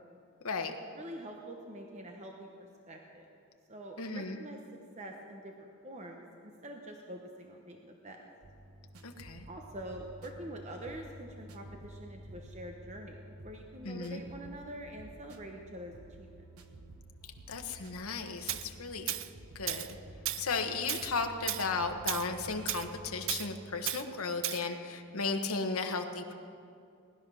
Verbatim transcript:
Right. Really helpful to maintain a healthy perspective. So recognize Mhm. success in different forms instead of just focusing on being the best. Okay. Also, working with others can turn competition into a shared journey where you can motivate one Mhm. another and celebrate each other's achievements. That's nice. It's really good. So you talked about balancing competition with personal growth and maintaining a healthy